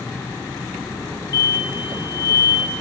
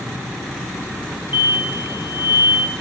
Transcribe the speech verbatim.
(no speech)